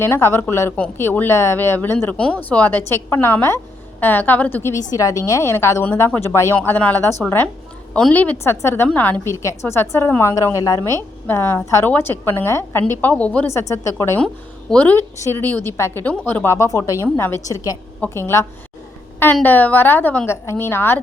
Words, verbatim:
இல்லைன்னா கவருக்குள்ளே இருக்கும், கீ உள்ளே விழுந்திருக்கும். ஸோ அதை செக் பண்ணாமல் கவரை தூக்கி வீசிடாதீங்க. எனக்கு அது ஒன்று தான் கொஞ்சம் பயம், அதனால தான் சொல்கிறேன். ஒன்லி வித் சச்சரதம் நான் அனுப்பியிருக்கேன். ஸோ சச்சரதம் வாங்குறவங்க எல்லாருமே தரோவாக செக் பண்ணுங்கள். கண்டிப்பாக ஒவ்வொரு சச்சரத்துக்கூடையும் ஒரு ஷிரடி ஊதி பேக்கெட்டும் ஒரு பாபா ஃபோட்டோயும் நான் வச்சுருக்கேன். ஓகேங்களா? அண்டு வராதவங்க, ஐ மீன் ஆறு